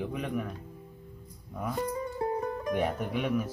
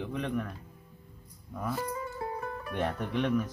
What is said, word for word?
cái lưng này này, đó bẻ từ cái lưng này